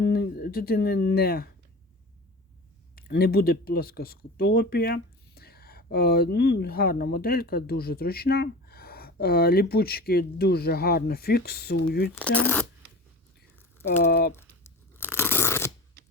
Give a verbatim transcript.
дитини не, не буде плоскостопія. Ну, гарна моделька, дуже зручна. Ліпучки дуже гарно фіксуються.